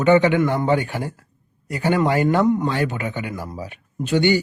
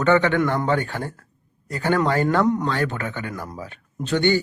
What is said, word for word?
Voter কার্ডের number এখানে এখানে মায়ের নাম, মায়ের ভোটার কার্ডের নাম্বার। যদি